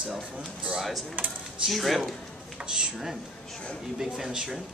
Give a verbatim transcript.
Cell phones. Verizon. Shrimp. Shrimp. Shrimp. Are you a big fan of shrimp?